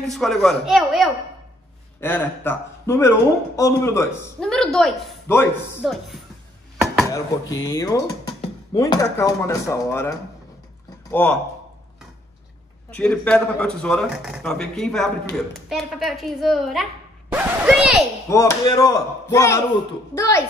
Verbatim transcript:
Quem escolhe agora? Eu, eu. É, né? Tá. Número um ou número dois? Número dois. Dois? Dois. Espera um pouquinho. Muita calma nessa hora. Ó. Tire pedra, papel, tesoura pra ver quem vai abrir primeiro. Pedra, papel, tesoura. Ganhei! Boa, primeiro! Boa, Naruto! Dois!